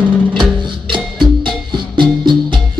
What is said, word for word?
(no speech)